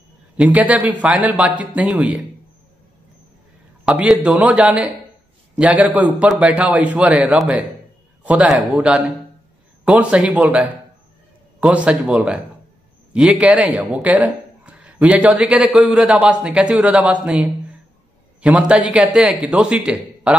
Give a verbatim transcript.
लेकिन कहते अभी फाइनल बातचीत नहीं हुई है। अब ये दोनों जाने, या अगर कोई ऊपर बैठा हुआ ईश्वर है, रब है, खुदा है, वो जाने कौन सही बोल रहा है, कौन सच बोल रहा है। ये कह रहे हैं या वो कह रहे हैं। विजय चौधरी कहते कोई विरोधाभास नहीं। कैसे विरोधाभास नहीं है? हेमंता जी कहते हैं कि दो सीटें और